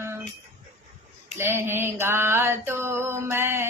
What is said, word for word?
लहंगा तो मैं